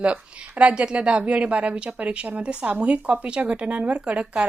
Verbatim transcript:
राज्यातल्या दहावी आणि बारावीच्या परीक्षांमध्ये सामूहिक कॉपीच्या घटनांवर कडक कारवाई